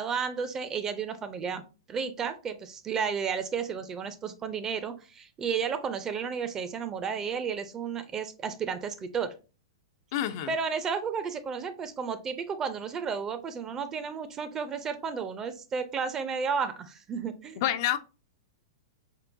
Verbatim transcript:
graduándose, ella es de una familia rica, que pues la ideal es que se consiga un esposo con dinero, y ella lo conoció en la universidad y se enamora de él, y él es un es aspirante a escritor. Uh-huh. Pero en esa época que se conocen, pues como típico, cuando uno se gradúa, pues uno no tiene mucho que ofrecer cuando uno es de clase media baja. Bueno.